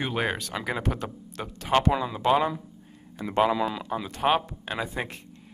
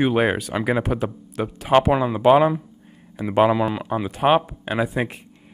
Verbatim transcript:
two layers. I'm going to put the, the top one on the bottom and the bottom one on the top, and I think